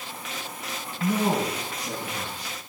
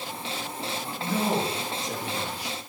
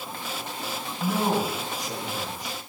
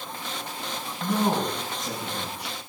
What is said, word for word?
No, said Madge.